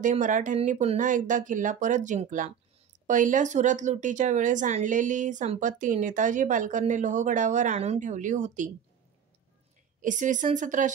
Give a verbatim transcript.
मध्ये मराठ्यांनी पुन्हा एकदा किल्ला परत जिंकला. पहिल्या सुरत लुटीच्या वेळेस आणलेली संपत्ती नेताजी पालकरने लोहगडावर आणून ठेवली होती. इसवी सन सतराशे